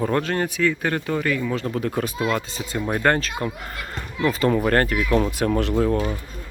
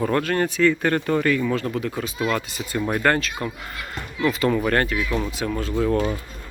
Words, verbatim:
огородження цієї території, і можна буде користуватися цим майданчиком, ну, в тому варіанті, в якому це можливо